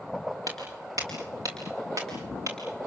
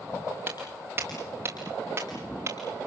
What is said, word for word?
(no speech)